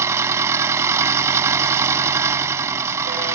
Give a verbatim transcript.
(no speech)